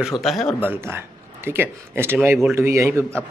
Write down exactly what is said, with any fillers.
होता है और बनता है। ठीक है, एच डी एम आई वोल्ट भी यहीं पे आप